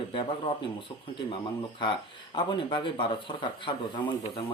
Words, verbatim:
बेबाग रत्नि मुसुक खुंti mamang nukha aboni bagui Bharat Sarkar kha dojangmang dojangmang